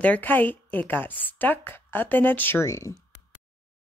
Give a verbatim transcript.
Their kite, it got stuck up in a tree.